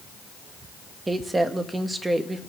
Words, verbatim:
Eight set, looking straight before